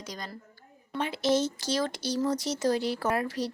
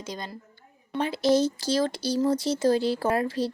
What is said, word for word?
দেবেন। আমার এই কিউট ইমোজি তৈরি করার ভিডিও